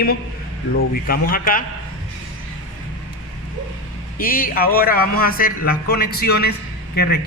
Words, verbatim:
Lo ubicamos acá. Y ahora vamos a hacer las conexiones que requieren.